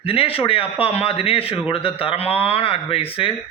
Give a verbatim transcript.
தினேஷுடைய அப்பா அம்மா தினேஷுக்கு கொடுத்த தரமான அட்வைஸு